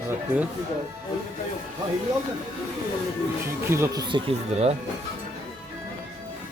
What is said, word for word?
Rakı iki yüz otuz sekiz lira.